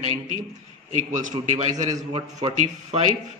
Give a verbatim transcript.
ninety equals to divisor is what, forty-five,